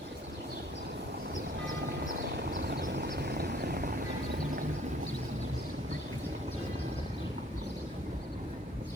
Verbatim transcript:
(no speech)